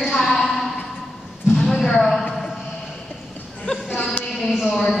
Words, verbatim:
I'm a girl. Don't make things over.